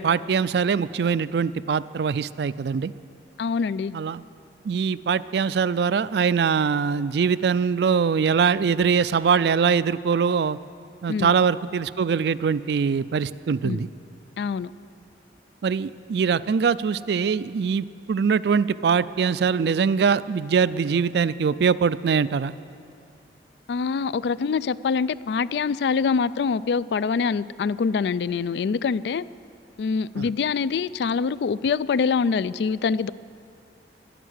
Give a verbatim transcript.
పాఠ్యాంశాలే ముఖ్యమైనటువంటి పాత్ర వహిస్తాయి కదండీ! అవునండి. అలా ఈ పాఠ్యాంశాల ద్వారా ఆయన జీవితంలో ఎలా ఎదురయ్యే సవాళ్ళు ఎలా ఎదుర్కోలో ఆహ్, హ్మ్. చాలా వరకు తెలుసుకోగలిగేటువంటి పరిస్థితి హ్మ్. ఉంటుంది. అవును. మరి ఈ రకంగా చూస్తే ఇప్పుడున్నటువంటి పాఠ్యాంశాలు నిజంగా విద్యార్థి జీవితానికి ఉపయోగపడుతున్నాయంటారా? ఆ! ఒక రకంగా చెప్పాలంటే పాఠ్యాంశాలుగా మాత్రం ఉపయోగపడవనే అన్ అనుకుంటానండి నేను. ఎందుకంటే హ్మ్. ఆ! విద్య అనేది చాలా వరకు ఉపయోగపడేలా ఉండాలి జీవితానికి.